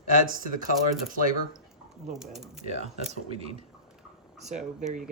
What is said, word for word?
Adds to the color, the flavor. A little bit. Yeah, that's what we need. So there you go.